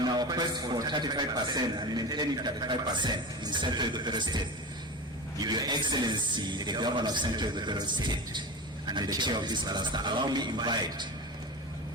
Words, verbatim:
on our quest for thirty-five percent and maintaining thirty-five percent in Central Equatorial State, Your Excellency, the Governor of Central Equatorial State, and the Chair of this cluster, allow me to invite